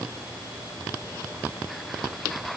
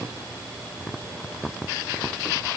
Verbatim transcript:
(no speech)